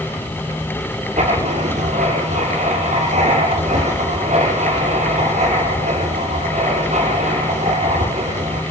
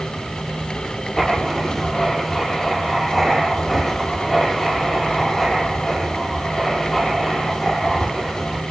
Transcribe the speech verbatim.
(no speech)